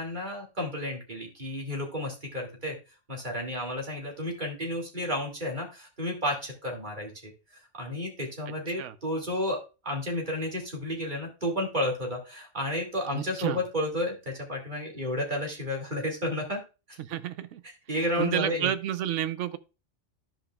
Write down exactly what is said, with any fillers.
त्यांना कंप्लेंट केली, की हे लोकं मस्ती करतात आहे. मग सरांनी आम्हाला सांगितलं, "तुम्ही कंटिन्यूअसली राउंडचे आहे ना, तुम्ही पाच चक्कर मारायचे." आणि त्याच्यामध्ये अच्छा, तो जो आमच्या मित्राने जे चुगली केली ना, तो पण पळत होता आणि तो अच्छा. आमच्यासोबत पळतोय. त्याच्या पाठीमागे एवढ्या त्याला शिव्या घालायचो ना, एक पण राउंड त्याला झालं. कळत नसेल नेमकं